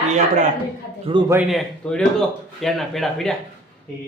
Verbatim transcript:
એ આપણા ધ્રુવભાઈને તોડ્યો તો ત્યારના પેડા પીડ્યા